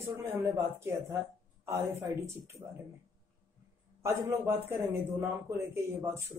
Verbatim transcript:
Episode में हमने बात किया था R F I D chip के बारे में। आज हम लोग बात करेंगे दो नाम को लेके ये बात शुरू